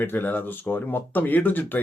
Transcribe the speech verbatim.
రేట్లు ఎలా చూసుకోవాలి మొత్తం ఏ టు జెడ్